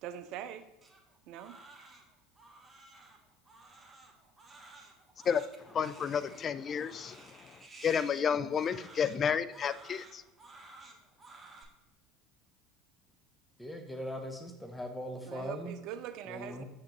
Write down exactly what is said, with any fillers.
Doesn't say. No? He's gonna fund for another ten years. Get him a young woman, get married, and have kids. Yeah, get it out of the system. Have all the fun. I hope he's good looking or has